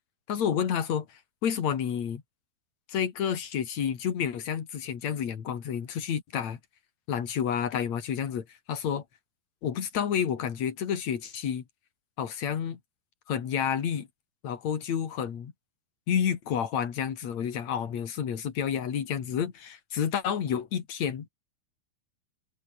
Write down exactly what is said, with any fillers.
但是我问他说，为什么你这个学期就没有像之前这样子阳光之前出去打篮球啊、打羽毛球这样子？他说我不知道喂，我感觉这个学期好像很压力，然后就很郁郁寡欢这样子。我就讲哦，没有事没有事，不要压力这样子。直到有一天，